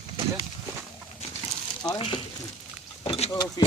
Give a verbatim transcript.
Okay. Okay.